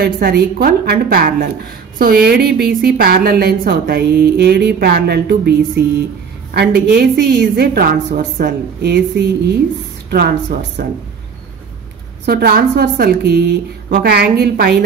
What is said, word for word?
sides are equal and parallel. So A D B C parallel lines అవుతాయి. A D parallel to B C and A C is a transversal. A C is transversal. So transversal ki ఒక angle పైన